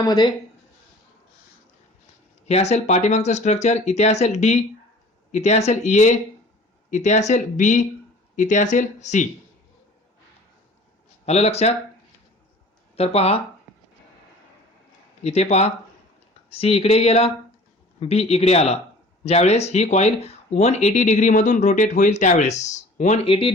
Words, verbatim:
मध्ये हे असेल पाठीमागचं स्ट्रक्चर, इथे असेल डी, इथे असेल ए, इथे असेल बी, इथे असेल सी. आलं लक्षात? तर पहा इथे पहा सी इकडे गेला, बी इकडे आला. ज्यावेळेस ही कॉईल वन एटी डिग्री मधून रोटेट होईल त्यावेळेस वन एटी